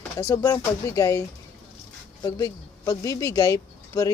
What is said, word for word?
Sa sobrang pagbigay, pagbig, pagbibigay,